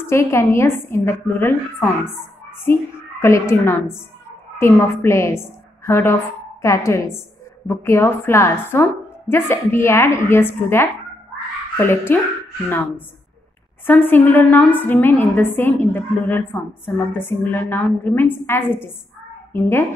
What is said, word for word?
Stake and yes in the plural forms. See, collective nouns. Team of players, herd of cattle, bouquet of flowers. So, just we add yes to that collective nouns. Some singular nouns remain in the same in the plural form. Some of the singular noun remains as it is in their